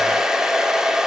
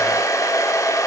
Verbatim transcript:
(no speech)